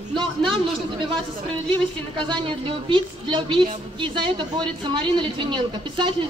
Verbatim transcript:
Но нам нужно добиваться справедливости и наказания для убийц, для убийц, и за это борется Марина Литвиненко, писатель,